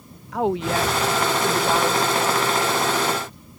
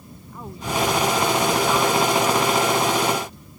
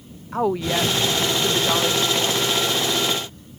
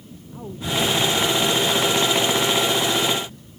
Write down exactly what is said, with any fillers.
Oh, yes.